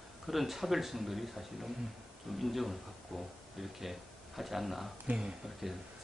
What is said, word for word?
그런 차별성들이 사실은 음. 좀 인정을 받고 이렇게 하지 않나 네. 그렇게